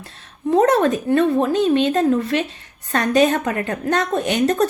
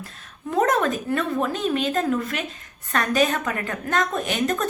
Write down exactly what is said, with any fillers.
మూడవది, నువ్వు నీ మీద నువ్వే సందేహపడటం. నాకు ఎందుకు